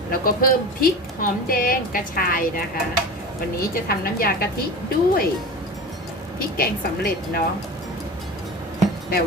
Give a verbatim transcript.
แล้วก็เพิ่มพริกหอมแดงกระชายนะคะวันนี้จะทำน้ำยากะทิด้วยพริกแกงสำเร็จเนาะ